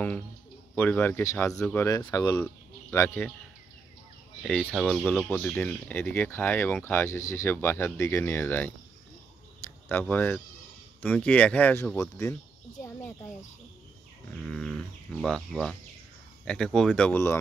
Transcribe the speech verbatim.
পরিবারকে সাহায্য করে ছাগল রাখে। এই ছাগলগুলো প্রতিদিন এদিকে খায় এবং খাওয়া শেষে সে বাসার দিকে নিয়ে যায়। তারপরে তুমি কি একাই আসো প্রতিদিন? জি, আমি একাই আসি। হুম, বাহ বাহ। একটা কবিতা বলো।